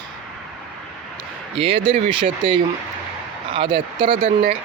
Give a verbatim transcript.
ഏതൊരു വിഷയത്തെയും അതെത്ര തന്നെ